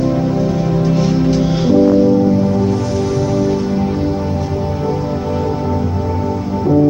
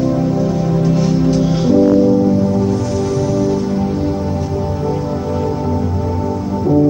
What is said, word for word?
(no speech)